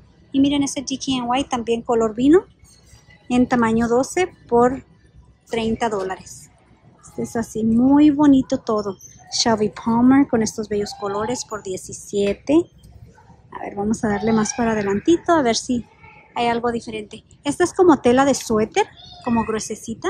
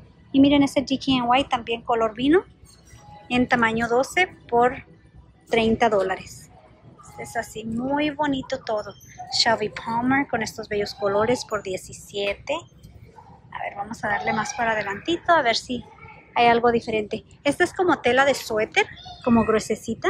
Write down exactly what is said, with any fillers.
Y miren este D K N Y también color vino en tamaño doce por treinta dólares. Este es así, muy bonito todo. Shelby Palmer con estos bellos colores por diecisiete. A ver, vamos a darle más para adelantito a ver si hay algo diferente. Esta es como tela de suéter, como gruesecita.